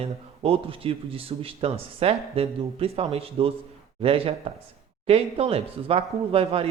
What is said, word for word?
outros tipos de substâncias, certo? Dentro do, principalmente dos vegetais. Ok? Então lembre-se, os vacúolos vai variar